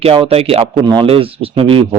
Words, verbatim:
क्या होता है कि आपको नॉलेज उसमें भी